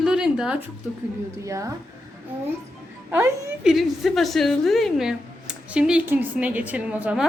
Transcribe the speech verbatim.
Loren daha çok dökülüyordu ya. Evet. Ay birincisi başarılı değil mi? Şimdi ikincisine geçelim o zaman.